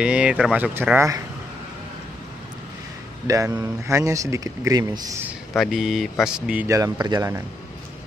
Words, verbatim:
Ini termasuk cerah dan hanya sedikit gerimis tadi pas di dalam perjalanan.